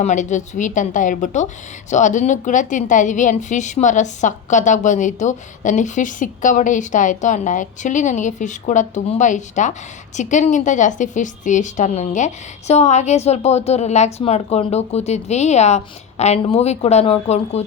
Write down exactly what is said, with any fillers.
ಮಾಡಿದ್ರು ಸ್ವೀಟ್ ಅಂತ ಹೇಳ್ಬಿಟ್ಟು. ಸೊ ಅದನ್ನು ಕೂಡ ತಿಂತಾಯಿದ್ದೀವಿ. ಆ್ಯಂಡ್ ಫಿಶ್ ಮಾತ್ರ ಸಕ್ಕತ್ತಾಗಿ ಬಂದಿತ್ತು. ನನಗೆ ಫಿಶ್ ಸಿಕ್ಕಾಪಟ್ಟೆ ಇಷ್ಟ ಆಯಿತು. ಆ್ಯಂಡ್ ಆ್ಯಕ್ಚುಲಿ ನನಗೆ ಫಿಶ್ ಕೂಡ ತುಂಬ ಇಷ್ಟ, ಚಿಕನ್ಗಿಂತ ಜಾಸ್ತಿ ಫಿಶ್ ಇಷ್ಟ ನನಗೆ. ಸೊ ಹಾಗೆ ಸ್ವಲ್ಪ ಹೊತ್ತು ರಿಲ್ಯಾಕ್ಸ್ ಮಾಡಿಕೊಂಡು ಕೂತಿದ್ವಿ ಆ್ಯಂಡ್ ಮೂವಿ ಕೂಡ ನೋಡ್ಕೊಂಡು ಕೂತ್